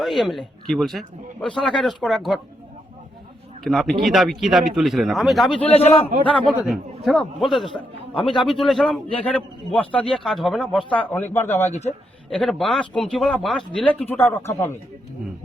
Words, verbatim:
ওই এমএলএ কি বলছে ওই শালাকে অ্যারেস্ট করা এক ঘর। কিন্তু আপনি কি দাবি কি দাবি তুলেছিলেন? আমি দাবি তুলেছিলাম দাঁড়া বলতে দে বলতে দে আমি দাবি তুলেছিলাম যে এখানে বস্তা দিয়ে কাজ হবে না, বস্তা অনেকবার দেওয়া গেছে, এখানে বাঁশ কমচিওয়ালা বাঁশ দিলে কিছুটা রক্ষা পাবে।